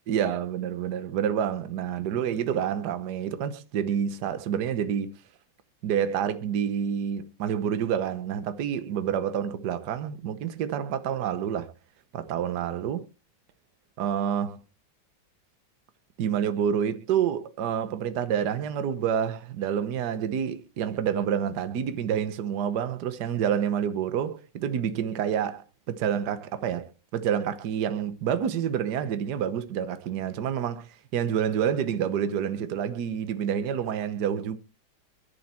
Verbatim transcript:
Iya, bener bener bener bang. Nah dulu kayak gitu kan rame. Itu kan jadi sa- sebenarnya jadi daya tarik di Malioboro juga kan. Nah tapi beberapa tahun ke belakang, mungkin sekitar empat tahun lalu lah, empat tahun lalu eh di Malioboro itu eh, pemerintah daerahnya ngerubah dalamnya. Jadi yang pedagang-pedagang tadi dipindahin semua bang. Terus yang jalannya Malioboro itu dibikin kayak pejalan kaki apa ya? Pejalan kaki yang bagus sih sebenarnya. Jadinya bagus pejalan kakinya. Cuman memang yang jualan-jualan jadi nggak boleh jualan di situ lagi. Dipindahinnya lumayan jauh juga.